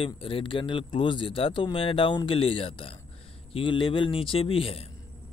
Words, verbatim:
Red candle close देता तो मैं डाउन के ले जाता, क्योंकि लेवल नीचे भी है।